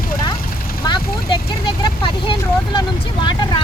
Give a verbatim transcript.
కూడా మాకు దగ్గర దగ్గర పదిహేను రోజుల నుంచి వాటర్